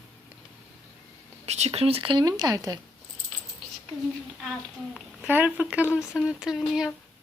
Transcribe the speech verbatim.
Küçük kırmızı kalemin nerede? Küçük kırmızı altın. Ver bakalım sana tabii yap.